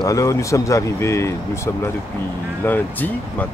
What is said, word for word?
Alors nous sommes arrivés, nous sommes là depuis lundi matin.